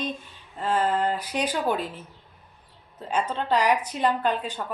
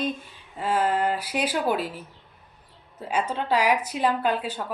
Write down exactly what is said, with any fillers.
শেষও করিনি। তো এতটা টায়ার্ড ছিলাম কালকে সকাল